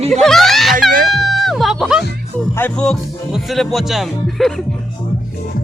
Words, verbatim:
বাবা high folks, হচ্ছে পচা আমি।